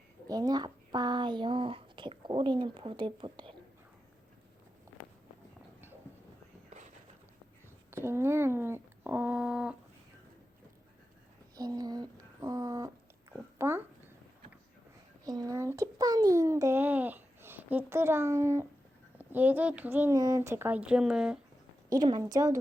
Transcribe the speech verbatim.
얘는 아빠요. 개꼬리는 보들보들. 얘는 어 얘는 어 오빠. 얘는 티파니인데 얘들랑 얘들 둘이는 제가 이름을 이름 안 지어도